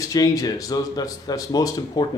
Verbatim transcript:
exchanges. Those, that's, that's most important.